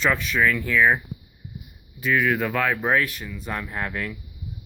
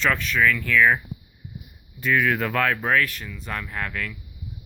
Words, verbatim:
structure in here due to the vibrations I'm having.